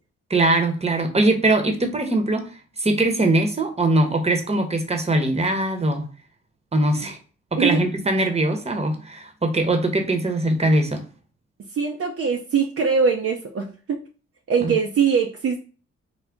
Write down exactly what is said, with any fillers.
Claro, claro. Oye, pero, ¿y tú, por ejemplo, sí crees en eso o no? ¿O crees como que es casualidad o o no sé, o que la gente está nerviosa o o qué, o tú qué piensas acerca de eso? Siento que sí creo en eso, en Mm. que sí existe